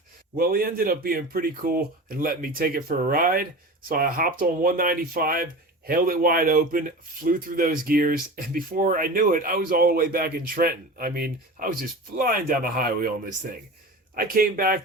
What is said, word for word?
Well, he ended up being pretty cool and let me take it for a ride. So I hopped on one ninety-five, held it wide open, flew through those gears, and before I knew it, I was all the way back in Trenton. I mean, I was just flying down the highway on this thing. I came back